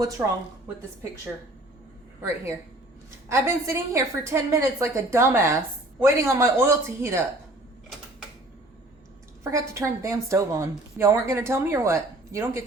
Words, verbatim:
What's wrong with this picture right here? I've been sitting here for ten minutes like a dumbass, waiting on my oil to heat up. Forgot to turn the damn stove on. Y'all weren't gonna tell me or what? You don't get